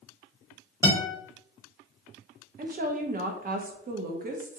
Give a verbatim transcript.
And shall you not ask the locusts